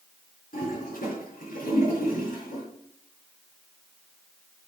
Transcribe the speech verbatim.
(no speech)